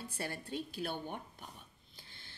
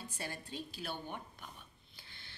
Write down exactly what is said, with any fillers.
seven three kilowatt power.